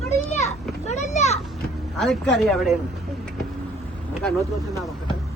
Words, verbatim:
അതൊക്കെ അറിയാം എവിടെയാണ് നമുക്ക് അങ്ങോട്ട് നോക്കി